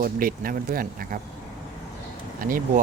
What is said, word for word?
บนบิดนะเพื่อนๆนะครับอันนี้บวก